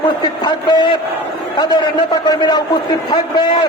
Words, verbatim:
উপস্থিত থাকবে, তাদের নেতা কর্মীরা উপস্থিত থাকবে।